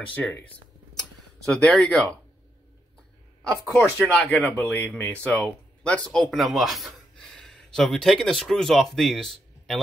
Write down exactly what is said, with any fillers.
series. So there you go. Of course, you're not going to believe me, so let's open them up. So if we've taken the screws off these,